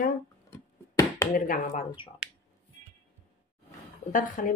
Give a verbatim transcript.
ونرجع مع بعض ان شاء الله. ودخل